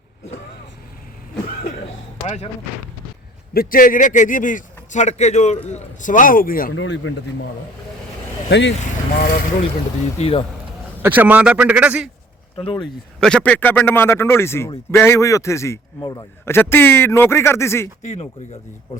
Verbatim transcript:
ਆਇਆ ਸ਼ਰਮ ਵਿੱਚੇ ਜਿਹੜੇ ਕਹਿੰਦੀ ਵੀ ਸੜਕੇ ਜੋ ਸਵਾਹ ਹੋ ਗਈਆਂ। ਕੰਡੋਲੀ ਪਿੰਡ ਦੀ ਮਾਂ ਦਾ ਹੈ ਜੀ, ਮਾਂ ਦਾ ਕੰਡੋਲੀ ਪਿੰਡ ਦੀ ਧੀ ਦਾ। ਅੱਛਾ, ਮਾਂ ਦਾ ਪਿੰਡ ਕਿਹੜਾ ਸੀ? ਟੰਡੋਲੀ ਜੀ। ਅੱਛਾ, ਪੇਕਾ ਪਿੰਡ ਮਾਂ ਦਾ ਟੰਡੋਲੀ ਸੀ, ਵਿਆਹੀ ਹੋਈ ਉੱਥੇ ਸੀ ਮੌੜਾ ਜੀ। ਅੱਛਾ, ਧੀ ਨੌਕਰੀ ਕਰਦੀ ਸੀ? ਧੀ ਨੌਕਰੀ ਕਰਦੀ ਸੀ ਪੁਲਿਸ